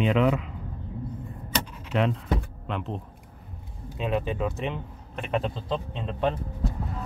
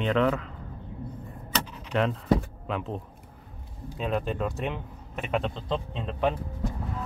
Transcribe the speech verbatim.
mirror dan lampu. Ini lihat door trim ketika tertutup yang depan